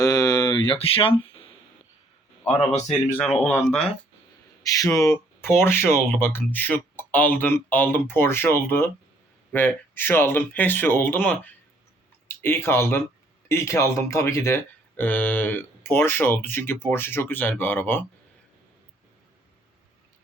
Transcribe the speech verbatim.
e, yakışan arabası elimizden olan da şu Porsche oldu. Bakın şu aldım aldım Porsche oldu ve şu aldım hepsi oldu mu? İlk aldım. İlk aldım tabii ki de e, Porsche oldu. Çünkü Porsche çok güzel bir araba.